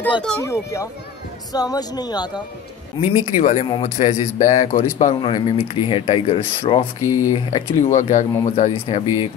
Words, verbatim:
अच्छी हो क्या समझ नहीं आता। मिमिक्री वाले मोहम्मद फैज़ इज़ बैक और इस बार उन्होंने मिमिक्री है टाइगर श्रॉफ की। एक्चुअली हुआ क्या कि मोहम्मद अजीज़ ने अभी एक